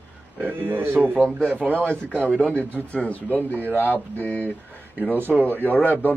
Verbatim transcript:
Uh, you know, so from there, from N Y S C camp, we don't do two things. We don't the rap, the, you know, so your rep don't